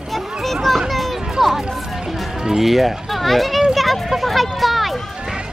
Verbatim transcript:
Yeah, he's got no spots. Yeah. Oh, I didn't even get a proper high five.